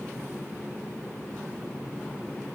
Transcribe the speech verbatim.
(no speech)